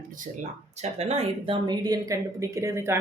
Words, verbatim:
கண்டுபிடிச்சிடலாம். சரிதானா? இதுதான் மீடியன் கண்டுபிடிக்கிறதுக்கான